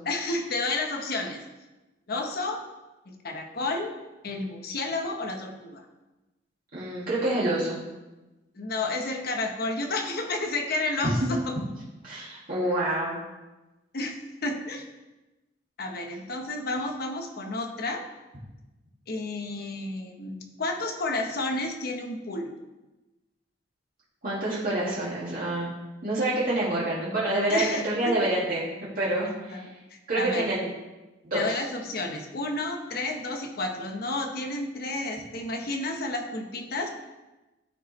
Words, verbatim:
Te doy las opciones. ¿El oso, el caracol, el murciélago o la tortuga? Mm, creo que es el oso. No, es el caracol. Yo también pensé que era el oso. Wow. A ver, entonces vamos, vamos con otra. Eh, ¿Cuántos corazones tiene un pulpo? ¿Cuántos corazones? Ah, no sé qué tienen órganos. Bueno, deberían, en realidad deberían tener, pero creo que tienen dos. Te doy las opciones. Uno, tres, dos y cuatro. No, tienen tres. ¿Te imaginas a las pulpitas